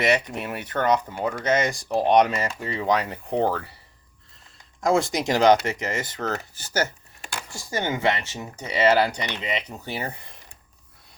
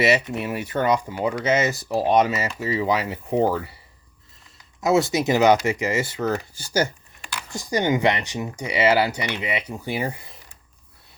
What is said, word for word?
Vacuuming, when you turn off the motor, guys, it'll automatically rewind the cord. I was thinking about that, guys, for just a just an invention to add onto any vacuum cleaner.